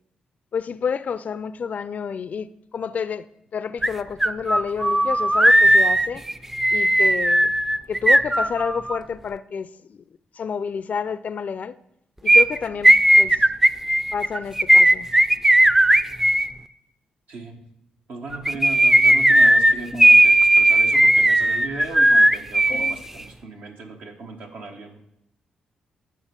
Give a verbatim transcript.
Pues sí puede causar mucho daño y, y como te, de- te repito, la cuestión de la ley Olimpia, o sea, es algo que se hace y que, que tuvo que pasar algo fuerte para que s- se movilizara el tema legal y creo que también pues pasa en este caso. Sí. Pues bueno, Karina, re- realmente nada más quería como que expresar eso porque me salió el video y como que quedó como masticando esto en mi mente, lo quería comentar con alguien.